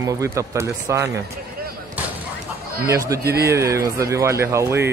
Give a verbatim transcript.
Мы вытоптали сами. Между деревьями забивали голы.